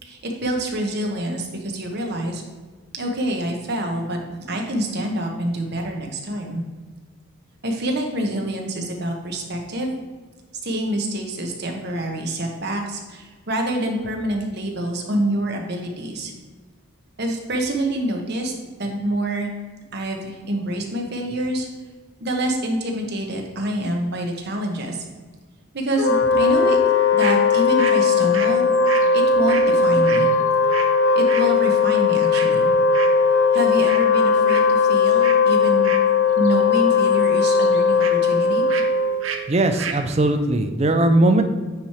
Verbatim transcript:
It builds resilience because you realize, okay, I fell, but I can stand up and do better next time. I feel like resilience is about perspective, seeing mistakes as temporary setbacks rather than permanent labels on your abilities. I've personally noticed that more I've embraced my failures, the less intimidated I am by the challenges. Because I know it, that even if I stumble, it won't define me. It will refine me actually. Have you ever been afraid to fail, even knowing failure is a learning opportunity? Yes, absolutely. There are moments